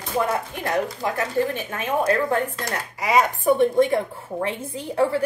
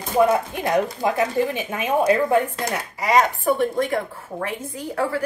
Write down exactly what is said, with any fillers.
what I, you know, like I'm doing it now. Everybody's going to absolutely go crazy over this.